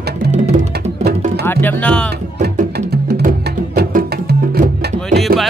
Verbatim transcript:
a dem na mooy nuyu Baye